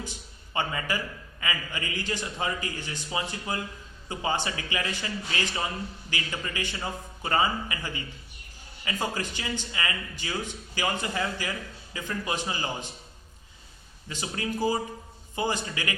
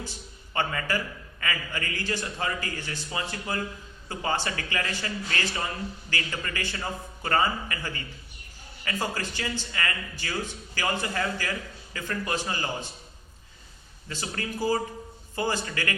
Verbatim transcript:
or matter, and a religious authority is responsible to pass a declaration based on the interpretation of Quran and Hadith. And for Christians and Jews, they also have their different personal laws. The Supreme Court first directed